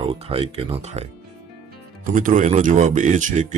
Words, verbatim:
આવું થાય કે ન થાય? તો મિત્રો એનો જવાબ એ છે કે